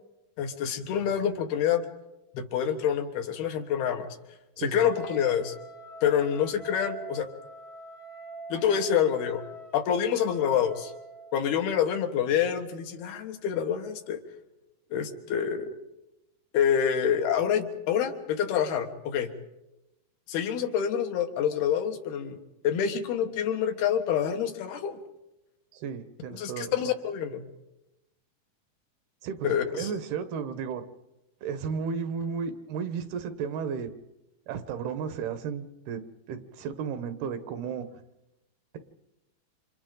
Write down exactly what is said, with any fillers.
Este, si tú no me das la oportunidad de poder entrar a una empresa, es un ejemplo nada más. Se crean oportunidades, pero no se crean, o sea, yo te voy a decir algo, Diego. Aplaudimos a los graduados. Cuando yo me gradué me aplaudieron, felicidades, te graduaste. Este, eh, ahora, ahora vete a trabajar, ok. Seguimos aplaudiendo a los, a los graduados, pero en, en México no tiene un mercado para darnos trabajo. Sí. Entonces, ¿qué estamos aplaudiendo? Sí, pues eh, eso es cierto, digo, es muy, muy, muy, muy visto ese tema de, hasta bromas se hacen de, de cierto momento de cómo